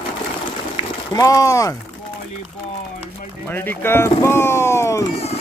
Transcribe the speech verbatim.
Come on. Volleyball. Multi-color balls.